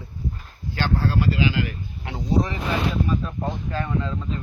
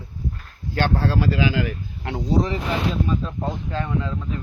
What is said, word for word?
या भागामध्ये राहणार आहे आणि उर्वरित राज्यात मात्र पाऊस काय होणार म्हणजे